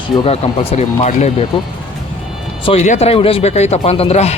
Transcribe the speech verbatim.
ಯೋಗ compulsory ಮಾಡಲೇಬೇಕು. So ಇದೇ ಥರ ವಿಡಿಯೋಸ್ ಬೇಕಾಗಿತ್ತಪ್ಪ ಅಂತಂದ್ರೆ